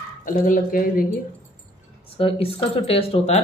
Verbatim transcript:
अलग अलग क्या है देखिए, इसका जो टेस्ट होता है